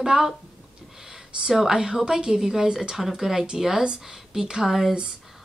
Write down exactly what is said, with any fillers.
about. So I hope I gave you guys a ton of good ideas, because